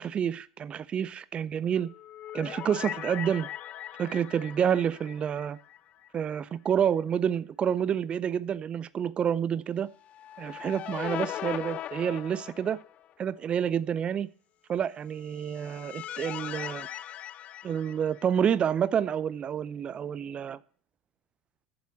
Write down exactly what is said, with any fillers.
خفيف، كان خفيف، كان جميل، كان في قصة تتقدم. فكرة الجهل في ال- في في القرى والمدن، القرى والمدن اللي بعيدة جدا، لأن مش كل القرى والمدن كده. آه، في حتت معينة بس هي اللي بقت، هي اللي لسه كده، حتت قليلة جدا يعني. فلا يعني آه، الت- ال- التمريض عامة، أو ال أو ال أو ال